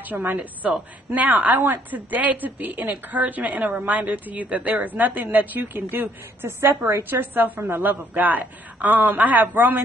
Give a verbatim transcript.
Minded soul. Now, I want today to be an encouragement and a reminder to you that there is nothing that you can do to separate yourself from the love of God. Um, I have Romans